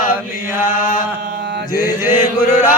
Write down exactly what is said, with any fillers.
मिया जय जय गुरु